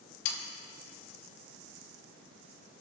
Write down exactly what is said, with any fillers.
(no speech)